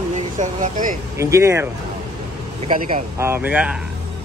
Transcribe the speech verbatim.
Engineer. Mechanical. Ah, mega